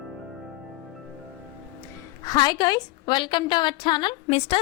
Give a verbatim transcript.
hi guys, welcome to our channel mister